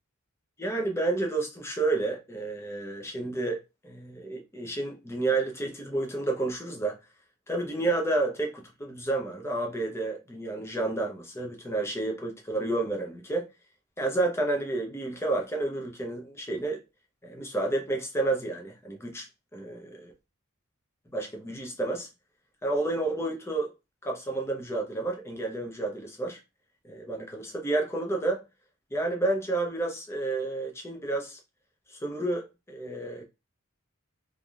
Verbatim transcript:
Yani, bence dostum şöyle, eee, şimdi, eee, işin dünyayla tehdit boyutunu da konuşuruz da tabii dünyada tek kutuplu bir düzen vardı. A B D dünyanın jandarması, bütün her şeye, politikalara yön veren ülke. Ya, zaten, hani, bir bir ülke varken öbür ülkenin şeyine, eee, müsaade etmek istemez yani. Hani, güç, eee, başka bir gücü istemez. Yani, olayın o boyutu kapsamında mücadele var, engelleme mücadelesi var, eee, bana kalırsa. Diğer konuda da, yani, bence abi biraz, eee, Çin biraz sömürü, eee